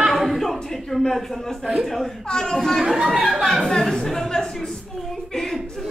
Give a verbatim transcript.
You don't take your meds unless I tell you to. I don't like to take my medicine unless you spoon feed.